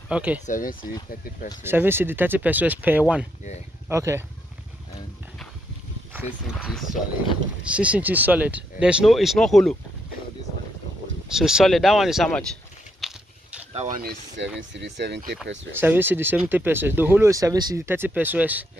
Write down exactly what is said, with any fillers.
Okay. Seven C D thirty pesos. Seven C D thirty pesos per one. Yeah. Okay. And six inches solid. Six inches solid. Yeah. There's no. It's not hollow. No, this one is not hollow. So solid. That one is how much? That one is seven C D seventy pesos. Seven C D seventy pesos. The hollow is seven C D thirty pesos. Yeah.